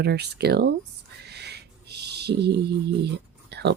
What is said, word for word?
motor skills. He helped